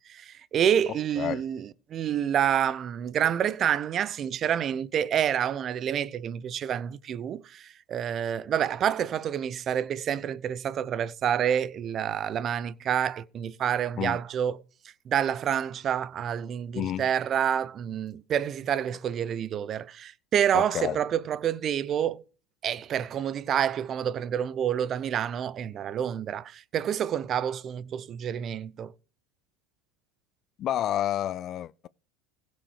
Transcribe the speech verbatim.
E Okay. l la, mhmm, Gran Bretagna sinceramente era una delle mete che mi piacevan di più. Ehm, vabbè, a parte il fatto che mi sarebbe sempre interessato attraversare la la Manica e quindi fare un Mh. viaggio dalla Francia Mh-mh. all'Inghilterra, mhmm, per visitare le scogliere di Dover. Però se Okay. proprio, proprio devo, e per comodità è più comodo prendere un volo da Milano e andare a Londra. Per questo contavo su un tuo suggerimento. Mah